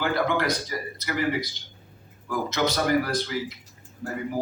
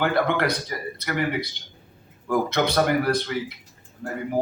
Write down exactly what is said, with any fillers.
I'm not going to, it's going to be a mixture. We'll drop something this week, maybe more.